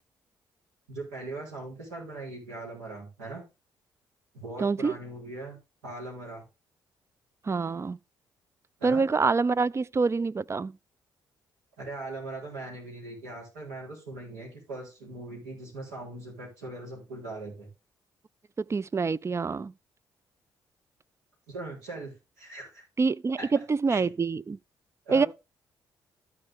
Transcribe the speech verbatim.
जो पहली बार साउंड के साथ बनाई गई थी आलम आरा, है ना? बहुत कौन सी? पुरानी मूवी है। आलम आरा। हाँ, है पर ना? मेरे को आलम आरा की स्टोरी नहीं पता। अरे आलम आरा तो मैंने भी नहीं देखी आज तक। मैंने तो सुना ही है कि फर्स्ट मूवी थी जिसमें साउंड इफेक्ट्स वगैरह सब कुछ डाले थे। तो तीस में आई थी, हाँ। चल चल। ती इकतीस में आई थी। एक। अब